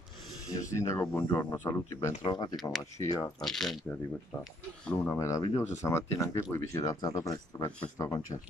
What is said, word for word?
Signor Sindaco, buongiorno, saluti, ben trovati con la scia argentea di questa luna meravigliosa. Stamattina anche voi vi siete alzato presto per questo concerto.